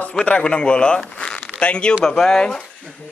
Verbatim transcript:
Putra Gunung Bolo. Thank you, bye-bye.